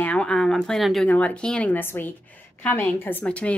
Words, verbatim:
now. Um, I'm planning on doing a lot of canning this week coming because my tomato